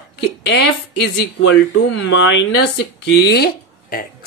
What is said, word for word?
कि f is equal to minus के x.